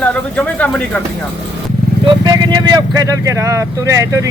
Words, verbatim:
ਲਾ ਲਓ ਵੀ ਜਮੇ ਕੰਮ ਨਹੀਂ ਕਰਦੀਆਂ। ਟੋਪੇ ਕਿੰਨੇ ਵੀ ਔਖੇ ਦਾ ਵਿਚਾਰਾ ਤੁਰਿਆ ਤੁਰੀ